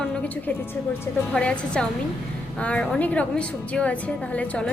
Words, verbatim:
অন্য কিছু খেতে ইচ্ছে করছে, তো ঘরে আছে চাউমিন আর অনেক রকমের সবজিও আছে। তাহলে চলো